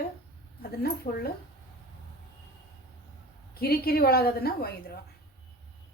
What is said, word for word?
ಅದನ್ನು ಫುಲ್ಲು ಕಿರಿಕಿರಿ ಒಳಗೆ ಅದನ್ನು ಒಯ್ದರು.